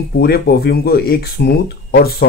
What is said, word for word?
पूरे परफ्यूम को एक स्मूथ और